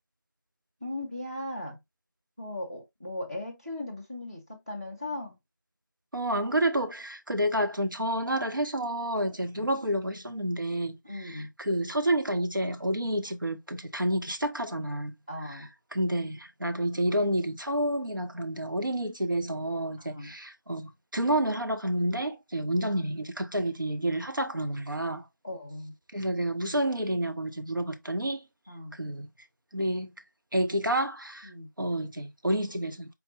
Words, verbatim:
음, 미야, 어, 뭐, 애 키우는데 무슨 일이 있었다면서? 어, 안 그래도 그 내가 좀 전화를 해서 이제 물어보려고 했었는데, 음, 그 서준이가 이제 어린이집을 이제 다니기 시작하잖아. 어, 근데 나도 이제 이런 일이 처음이라 그런데 어린이집에서 이제, 어, 어, 등원을 하러 갔는데, 이제 원장님이 이제 갑자기 이제 얘기를 하자 그러는 거야. 어, 그래서 내가 무슨 일이냐고 이제 물어봤더니, 어, 그, 우리 애기가, 음, 어, 이제 어린이집에서